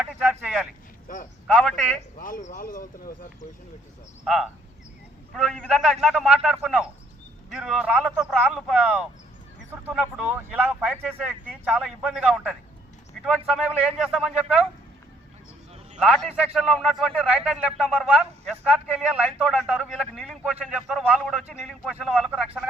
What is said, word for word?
Charge చేయాలి. కాబట్టి ఇప్పుడు ఈ విధంగా ఇలాగ మాట్లాడుకున్నాం. మీరు రాళ్లతో రాళ్ళు విసురుతున్నప్పుడు ఇలాగ ఫైర్ చేసేకి చాలా ఇబ్బందిగా ఉంటుంది. ఇటువంటి సమయంలో ఏం చేస్తామని చెప్పావు? లాఠీ సెక్షన్ లో ఉన్నటువంటి right and left number one escort కెలియా line తోడ్ అంటారు. వీళ్ళకి నీలింగ్ పొజిషన్ చెప్తారు. వాళ్ళు కూడా వచ్చి నీలింగ్ పొజిషన్ లో వాళ్ళకు రక్షణ